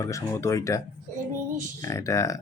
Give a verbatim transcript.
সম্ভবত ওইটা, এটা